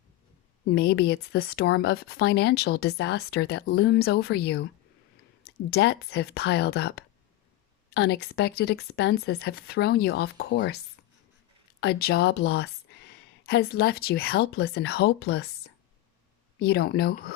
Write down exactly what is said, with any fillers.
Maybe it's the storm of financial disaster that looms over you. Debts have piled up. Unexpected expenses have thrown you off course. A job loss has left you helpless and hopeless. You don't know